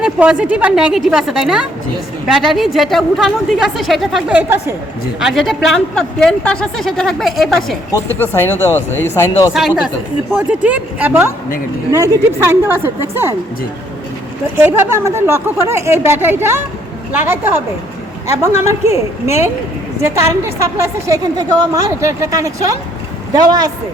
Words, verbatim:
Positive আর negative আছে তাই না? ব্যাটারি যেটা উঠানোর দিকে আছে সেটা থাকবে এই পাশে, আর যেটা প্লান প্লেন পাশ আছে সেটা থাকবে এই পাশে। প্রত্যেকটা সাইনও দেওয়া আছে, এই সাইন দেওয়া আছে প্রত্যেকটা পজিটিভ এবং নেগেটিভ সাইন দেওয়া আছে, দেখছেন? জি। তো এইভাবে আমাদের লক্ষ্য করে এই ব্যাটারিটা লাগাইতে হবে। এবং আমার কি মেইন যে কারেন্টের সাপ্লাই আছে সেখান থেকেও আমার এটা একটা কানেকশন দেওয়া আছে।